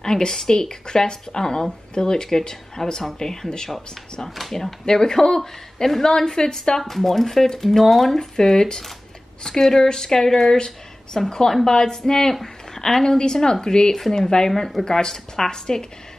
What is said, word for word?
Angus steak crisps. I don't know, they looked good. I was hungry in the shops, so you know, there we go. The non-food stuff, non-food, non-food, scooters, scooters, some cotton buds. Now, I know these are not great for the environment in regards to plastic,